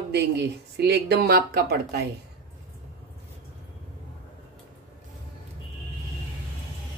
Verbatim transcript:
देंगे, इसलिए एकदम माप का पड़ता है।